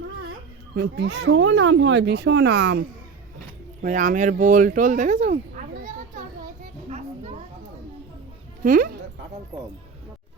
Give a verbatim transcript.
ভীষণ আম হয়, ভীষণ আম। ওই আমের বোল টোল দেখেছো? হুম